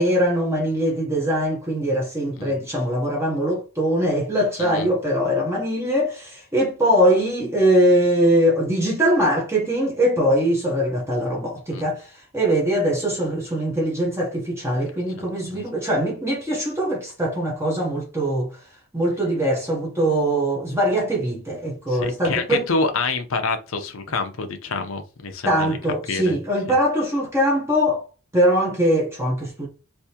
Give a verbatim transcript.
erano maniglie di design, quindi era sempre, diciamo, lavoravamo l'ottone e l'acciaio, però era maniglie, e poi eh, digital marketing e poi sono arrivata alla robotica. E vedi, adesso sono sull'intelligenza artificiale, quindi come sviluppo, cioè mi, mi è piaciuto perché è stata una cosa molto, molto diversa, ho avuto svariate vite, ecco, è Sì, che stato anche tu hai imparato sul campo, diciamo, mi sembra di tanto, sì, capire. ho Sì. imparato sul campo, però anche, c'ho anche studiato